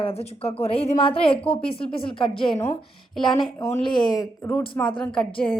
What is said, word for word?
కదా చుక్క కూర. ఇది మాత్రం ఎక్కువ పీసులు పీసులు కట్ చేయను, ఇలానే ఓన్లీ రూట్స్ మాత్రం కట్ చే